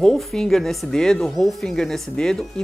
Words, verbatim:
whole finger nesse dedo, whole finger nesse dedo e